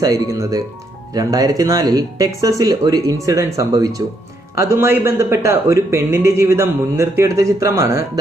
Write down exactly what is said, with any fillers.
ആയിരിക്കുന്നത്. രണ്ടായിരത്തി നാലിൽ ടെക്സസിൽ ഒരു ഇൻസിഡന്റ് സംഭവിച്ചു. അതുമായി ബന്ധപ്പെട്ട ഒരു പെണ്ണിന്റെ ജീവിതം മുൻനിർത്തിയെടുത്ത ചിത്രമാണ്